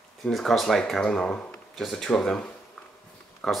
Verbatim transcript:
I think this costs like, I don't know, just the two of them. Cost